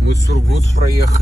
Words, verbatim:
Мы Сургут проехали.